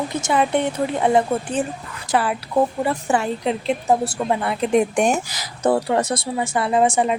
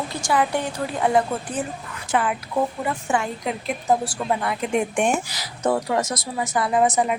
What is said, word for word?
की चाट है ये थोड़ी अलग होती है। चाट को पूरा फ्राई करके तब उसको बना के देते हैं, तो थोड़ा सा उसमें मसाला वसाला